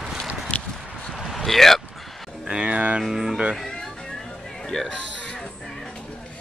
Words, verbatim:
Yep. And uh, yes.